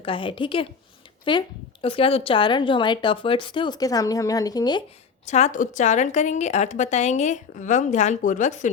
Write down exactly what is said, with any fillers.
का है, ठीक है। फिर उसके बाद उच्चारण, जो हमारे टफ वर्ड्स थे उसके सामने हम यहाँ लिखेंगे छात्र उच्चारण करेंगे, अर्थ बताएंगे एवं ध्यानपूर्वक सुन